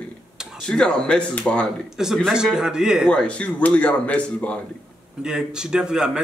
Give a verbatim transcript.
She's got a message behind it. It's a you message behind it, yeah. Right, she's really got a message behind it. Yeah, she definitely got a message.